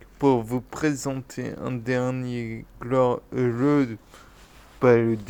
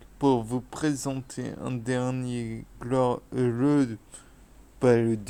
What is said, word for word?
pour vous présenter un dernier glorieux, bah, le